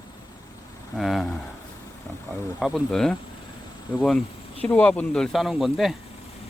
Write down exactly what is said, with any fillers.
아, 아유, 화분들. 이건 시루 화분들 싸놓은 건데,